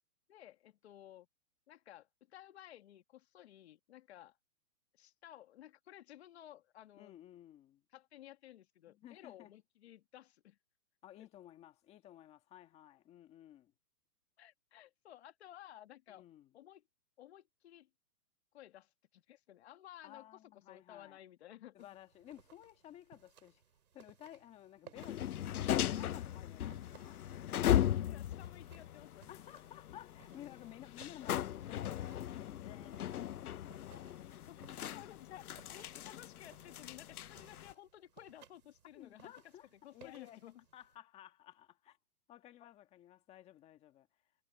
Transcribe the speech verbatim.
で、えっと、なんか歌う前にこっそり、なんか、舌を、なんかこれ自分の、あうの、んうん。勝手にやってるんですけど、ベロを思いっきり出す。あ、いいと思います。いいと思います。はいはい。うんうん。そう、あとは、なんか、うん。思い思いっきり声出すって感じですかね。あんま、あの、こああ、そこそ歌わなはいはい。いみたいな。素晴らしい。でもこういう喋り方してるし、その歌いあの、なんかベロ出す人、日本だとまずいますか？いや、下向いてやってます。みんななんかみんなみんなの前でベーってやってるんですか？あの、じゃあ、めっちゃ楽しくやっててね、なんか一人だけ本当に声出そうとしてるのが恥ずかしくてこっいそやいやいや。りやってます。わかりますわかります。大丈夫大丈夫。